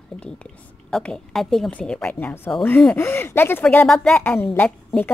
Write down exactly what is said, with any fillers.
Adidas. Okay, I think I'm saying it right now, so let's just forget about that and let's make a